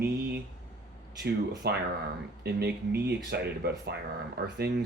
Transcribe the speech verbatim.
me to a firearm and make me excited about a firearm are things